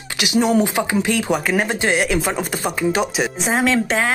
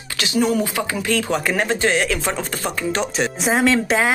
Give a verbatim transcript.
just normal fucking people. I can never do it in front of the fucking doctor. I'm embarrassed.